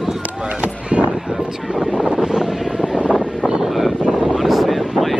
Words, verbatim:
but I have to. But honestly, I might